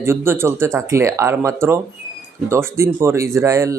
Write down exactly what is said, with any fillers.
যুদ্ধ চলতে থাকলে আর মাত্র দশ দিন পর ইসরায়েল